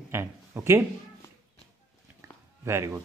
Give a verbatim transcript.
n. Okay, very good.